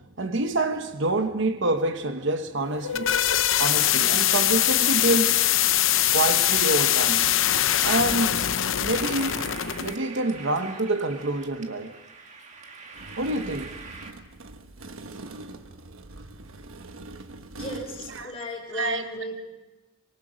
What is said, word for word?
And these habits don't need perfection, just honesty. Honesty. And consistency builds quietly over time. And maybe, maybe you can run to the conclusion, right? What do you think? Yes, like like